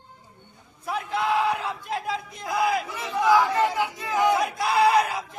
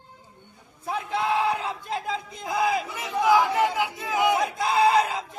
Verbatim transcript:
सरकार हमसे डरती है, पुलिस तो आगे डरती है।